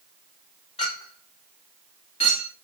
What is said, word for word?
(no speech)